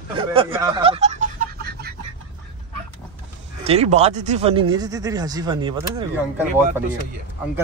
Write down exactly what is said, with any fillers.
तेरी बात इतनी फनी नहीं है जितनी तेरी हंसी फनी है, पता है तेरे को? अंकल बहुत फनी है अंकल।